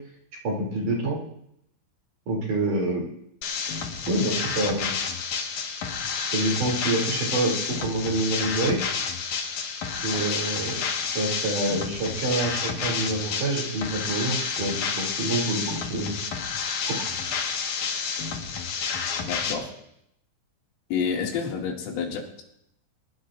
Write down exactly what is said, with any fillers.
je prends un peu plus de temps. Donc, euh, ouais, donc ça, ça dépend aussi, après, je sais pas trop comment organiser les avec. Ça, ça, chacun, chacun a des avantages et des inconvénients. Je pense que non pour le coup. D'accord. Et est-ce que ça t'a ça t'a déjà